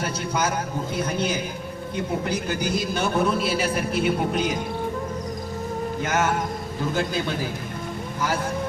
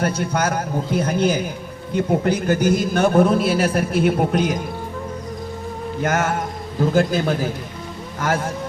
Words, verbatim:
ची फार मोठी हानी आहे। ही पोकळी कधीही न भरून येण्यासारखी ही पोकळी आहे। या दुर्घटनेमध्ये आज